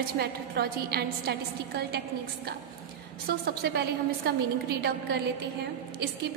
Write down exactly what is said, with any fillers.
Methodology and statistical techniques का। सो so, सबसे पहले हम इसका मीनिंग रीड आउट कर लेते हैं। इसकी